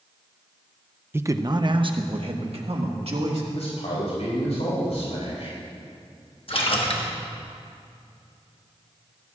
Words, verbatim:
He could not ask him what had become of Joyce. This pilot's being installed to smash.